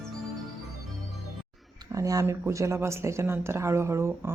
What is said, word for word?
आणि आम्ही पूजेला बसल्याच्या नंतर हळूहळू